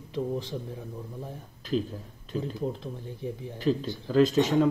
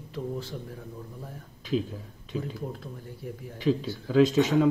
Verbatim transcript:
तो वो सब मेरा नॉर्मल आया। ठीक है, ठीक, रिपोर्ट तो मैं लेके अभी आया। ठीक ठीक, रजिस्ट्रेशन